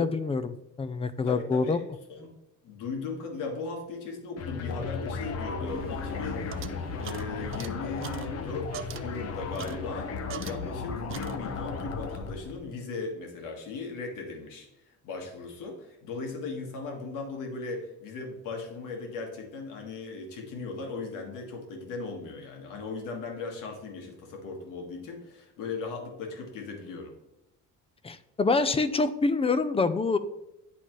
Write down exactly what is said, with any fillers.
Ya bilmiyorum hani ne kadar doğru ama. En son duyduğum kadarıyla bu hafta içerisinde okudum bir haberde şey diyordu. iki bin yirmi dört yılında galiba yaklaşık bir milyon Türk vatandaşının vize mesela şeyi reddedilmiş başvurusu. Dolayısıyla da insanlar bundan dolayı böyle vize başvurmaya da gerçekten hani çekiniyorlar. O yüzden de çok da giden olmuyor yani. Hani o yüzden ben biraz şanslıyım yeşil pasaportum olduğu için böyle rahatlıkla çıkıp gezebiliyorum. Ya ben şey çok bilmiyorum da bu